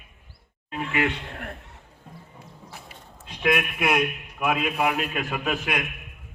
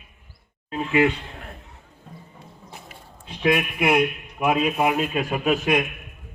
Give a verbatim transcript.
इनके स्टेट के कार्यकारिणी के सदस्य